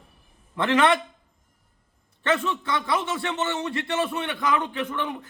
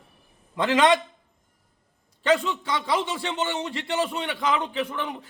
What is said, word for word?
મારી નાચ કે શું કાળું તલસે બોલે હું જીતેલો છું એને ખાડું કેસુડાનું